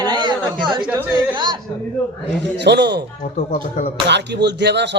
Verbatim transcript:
শোনো কত কথা খেলা, কার কি বলতে হবে